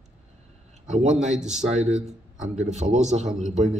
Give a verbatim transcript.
I one night decided I'm going to follow Zachan Rebbeinu